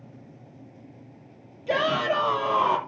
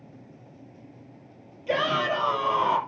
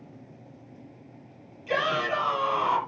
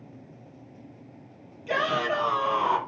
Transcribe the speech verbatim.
Get him!